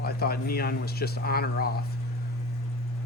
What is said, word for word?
I thought neon was just on or off.